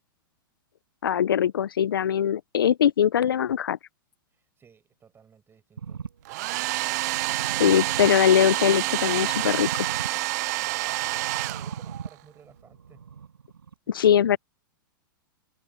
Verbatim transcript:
Ah, qué rico, sí, también es distinto al de manjar. Sí, es totalmente distinto. Sí, pero el de dulce de leche también es súper rico. Sí, el de manjar es muy relajante. Sí, es verdad.